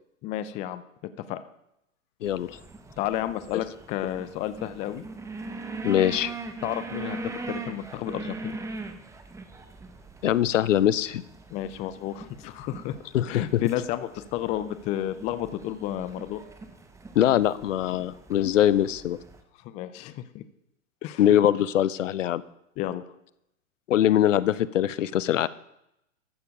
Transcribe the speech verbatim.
ماشي يا عم، اتفقنا. يلا تعالى يا عم اسالك آه، سؤال سهل قوي. ماشي تعرف مين هداف تاريخ المنتخب الارجنتيني؟ يا عم، سهلة، ميسي. ماشي مظبوط. في ناس يا عم بتستغرب بتتلخبط وتقول مارادونا. لا لا، ما مش زي ميسي برضه. ماشي. نيجي برضه سؤال سهل يا عم. يلا. قول لي مين الهداف التاريخي لكأس العالم؟